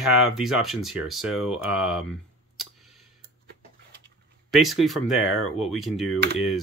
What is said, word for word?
have these options here. So um, basically from there, what we can do is